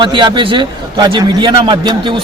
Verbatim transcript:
આપે છે। તો આજે મીડિયાના માધ્યમથી